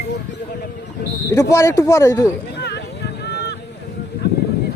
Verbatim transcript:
একটু পরে একটু পরে একটু